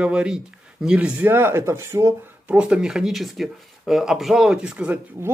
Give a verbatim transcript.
говорить. Нельзя это все просто механически обжаловать и сказать,